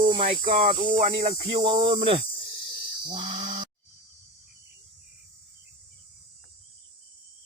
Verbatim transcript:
Oh my god, oh anh là kêu ơi mà nè. Wow.